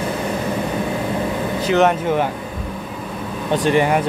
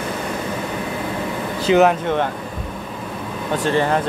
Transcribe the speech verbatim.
去看去看，我只连下这。